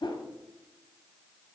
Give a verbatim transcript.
(no speech)